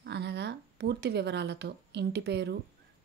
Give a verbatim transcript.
అనగా పూర్తి వివరాలతో ఇంటి పేరు,